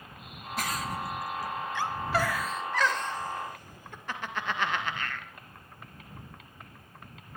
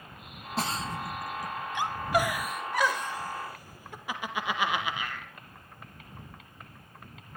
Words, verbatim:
(no speech)